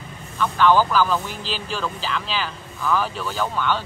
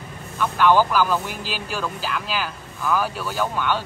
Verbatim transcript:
Ốc đầu ốc lòng là nguyên viên, chưa đụng chạm nha. Đó, chưa có dấu mỡ.